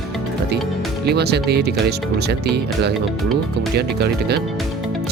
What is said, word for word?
Berarti lima sentimeter dikali sepuluh sentimeter adalah lima puluh, kemudian dikali dengan